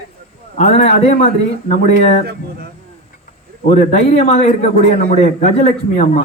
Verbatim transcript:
அதனால அதே மாதிரி நம்முடைய ஒரு தைரியமாக இருக்கக்கூடிய நம்முடைய கஜலட்சுமி அம்மா